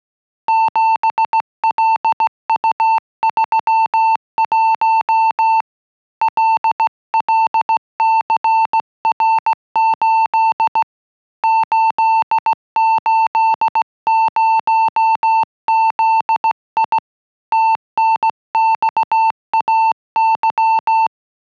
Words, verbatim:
(no speech)